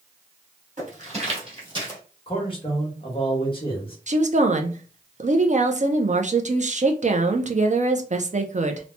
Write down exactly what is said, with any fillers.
Cornerstone of all which is. She was gone, leaving Allison and Marcia to shake down together as best they could.